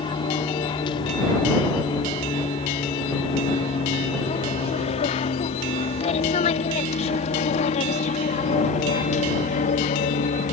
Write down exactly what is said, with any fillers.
So my goodness, she's like I just checked her.